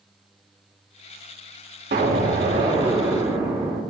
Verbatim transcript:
(no speech)